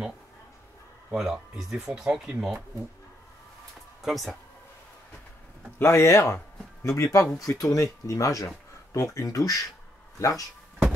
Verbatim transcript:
Voilà, il se défond tranquillement. Ou comme ça. L'arrière, n'oubliez pas que vous pouvez tourner l'image. Donc une douche large.